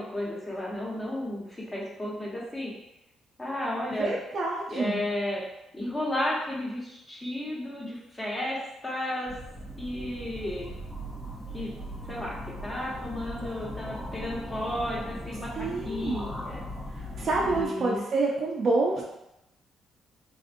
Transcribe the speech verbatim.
coisa, sei lá, não, não ficar exposto, mas assim, ah, olha, é, enrolar aquele vestido de festas e que, sei lá, que tá tomando, tá pegando pós, assim, macaquinha. Sabe onde pode ser? Com bolsa.